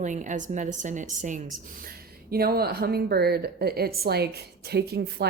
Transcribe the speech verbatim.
as medicine it sings. You know, a hummingbird, it's like taking flight.